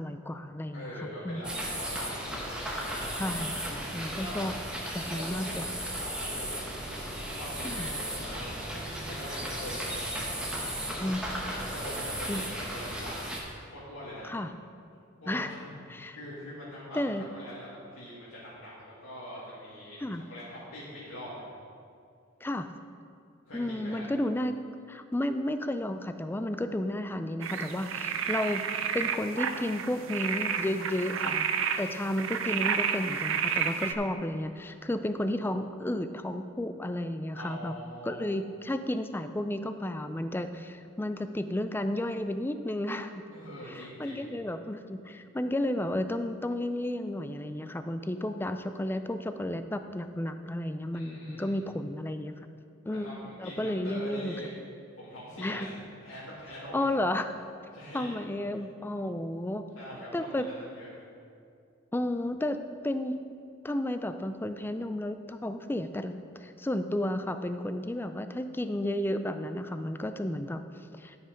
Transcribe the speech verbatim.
อร่อยกว่าอะไรอย่างเงี้ยค่ะอืมใช่มันก็ชอบแบบนี้มากกว่าอืมอืมค่ะแต่ค่ะค่ะ อืมมันก็ดูน่าไม่ไม่เคยลองค่ะแต่ว่ามันก็ดูน่าทานดีนะคะแต่ว่าเราเป็นคนที่กินพวกนี้เยอะๆค่ะแต่ชามันก็กินมันก็เป็นเหมือนกันนะคะแต่ว่าก็ชอบอะไรเงี้ยคือเป็นคนที่ท้องอืดท้องผูกอะไรอย่างเงี้ยค่ะแบบก็เลยถ้ากินสายพวกนี้เข้าไปอ่ะมันจะมันจะติดเรื่องการย่อยไปนิดนึงมันก็เลยแบบมันก็เลยแบบเออต้องต้องเลี่ยงๆหน่อยอะไรเงี้ยค่ะบางทีพวกดาร์กช็อกโกแลตพวกช็อกโกแลตแบบหนักๆอะไรเงี้ยมันมันก็มีผลอะไรเงี้ยค่ะ อืมเราก็เลยเลี่ยงๆค่ะอ๋อเหรอทำไมอะอ๋อแต่แบบอ๋อแต่เป็นทำไมแบบบางคนแพ้นมแล้วท้องเสียแต่ส่วนตัวค่ะเป็นคนที่แบบว่าถ้ากินเยอะๆแบบนั้นนะคะมันก็จะเหมือนแบบ